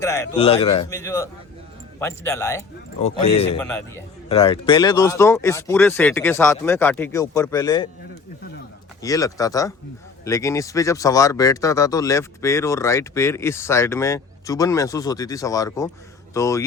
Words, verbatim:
रहा है तो लग रहा है इसमें जो पंच डाला है ओके बना दिया राइट। पहले दोस्तों इस पूरे सेट के साथ में काठी के ऊपर पहले ये लगता था, लेकिन इस पे जब सवार बैठता था तो लेफ्ट पैर और राइट पैर इस साइड में चुभन महसूस होती थी सवार को, तो